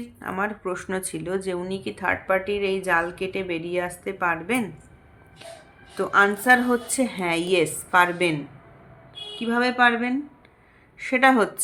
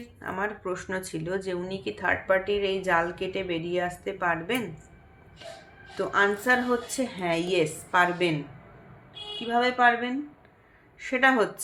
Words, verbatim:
আমার প্রশ্ন ছিল যে উনি কি থার্ড পার্টির এই জাল কেটে বেরিয়ে আসতে পারবেন? তো আনসার হচ্ছে হ্যাঁ, ইয়েস পারবেন। কিভাবে পারবেন সেটা হচ্ছে